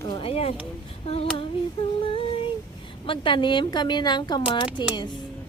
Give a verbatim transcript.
Oh, ayan. Allow me the light. Magtanim kami ng kamatis.